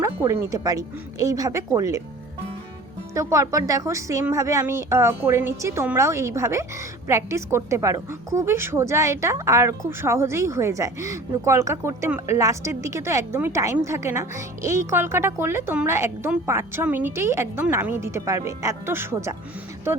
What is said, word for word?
আমরা করে নিতে পারি এইভাবে করলে। তো পরপর দেখো সেমভাবে আমি করে নিচ্ছি, তোমরাও এইভাবে প্র্যাকটিস করতে পারো। খুবই সোজা এটা আর খুব সহজেই হয়ে যায়। কলকা করতে লাস্টের দিকে তো একদমই টাইম থাকে না, এই কলকাটা করলে তোমরা একদম পাঁচ ছ মিনিটেই একদম নামিয়ে দিতে পারবে, এত সোজা। তো